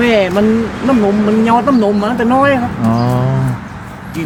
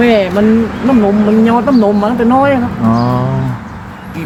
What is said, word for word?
แม่มันน้ำนมมันยอดน้ำนมมันแต่น้อยครับอ๋อ